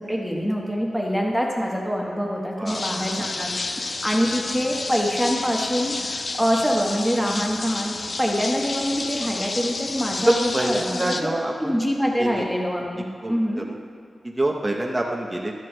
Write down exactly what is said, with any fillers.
कुठे गेली नव्हती आणि पहिल्यांदाच माझा तो अनुभव होता की मी बाहेर जाणार आणि तिथे पैशांपासून सगळं म्हणजे राहण खाण पहिल्यांदा जेव्हा मी तिथे राहायला गेली तर माझं तर खूप पहिल्यांदा जेव्हा आपण पीजीमध्ये गेले राहिलेलो आम्ही. एक गोष्ट हं, विचारू, की जेव्हा पहिल्यांदा आपण गेले